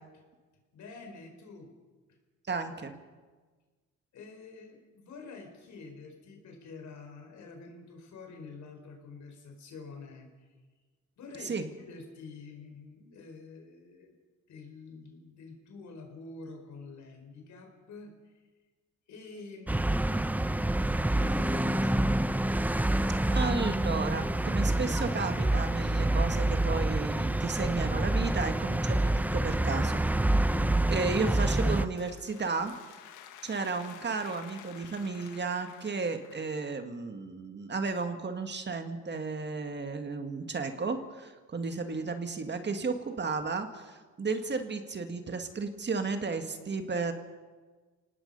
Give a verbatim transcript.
Bene, tu? Anche. Eh, vorrei chiederti, perché era, era venuto fuori nell'altra conversazione, vorrei Sì, chiederti mh, eh, del, del tuo lavoro con l'handicap e allora, come spesso capita nelle cose che poi ti segnano la vita, è cominciato tutto per caso. Eh, io facevo l'università, c'era un caro amico di famiglia che ehm, aveva un conoscente eh, un cieco con disabilità visiva che si occupava del servizio di trascrizione testi per